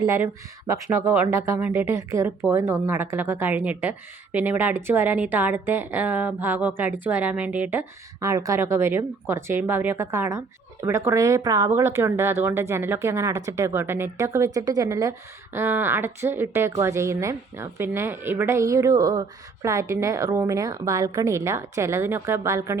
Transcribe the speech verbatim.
എല്ലാവരും ഭക്ഷണമൊക്കെ ഉണ്ടാക്കാൻ വേണ്ടിയിട്ട് കയറിപ്പോയെന്ന് തോന്നുന്നു നടക്കലൊക്കെ കഴിഞ്ഞിട്ട്. പിന്നെ ഇവിടെ അടിച്ചു വരാൻ ഈ താഴത്തെ ഭാഗമൊക്കെ അടിച്ചു വരാൻ വേണ്ടിയിട്ട് ആൾക്കാരൊക്കെ വരും. കുറച്ച് കഴിയുമ്പോൾ അവരെയൊക്കെ കാണാം. ഇവിടെ കുറേ പ്രാവുകളൊക്കെ ഉണ്ട്, അതുകൊണ്ട് ജനലൊക്കെ അങ്ങനെ അടച്ചിട്ടേക്കുക കേട്ടോ. നെറ്റൊക്കെ വെച്ചിട്ട് ജനൽ അടച്ച് ഇട്ടേക്കുക ചെയ്യുന്നത്. പിന്നെ ഇവിടെ ഈ ഒരു ഫ്ലാറ്റിൻ്റെ റൂമിന് ബാൽക്കണി ഇല്ല, ചിലതിനൊക്കെ ബാൽക്കണി